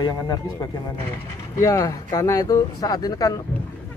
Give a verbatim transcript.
Yang anarkis bagaimana ya? Ya, karena itu saat ini kan